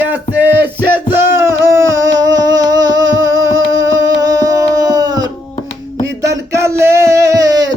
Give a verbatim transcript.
আছে সেজন নিদান কালে